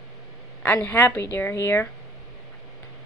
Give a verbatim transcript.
and happy they're here.